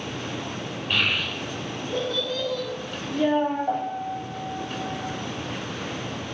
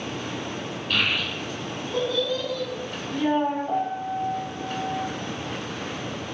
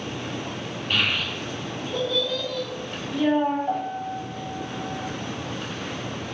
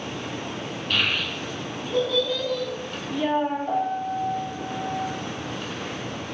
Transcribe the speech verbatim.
Ya